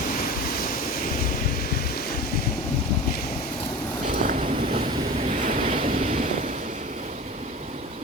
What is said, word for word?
(no speech)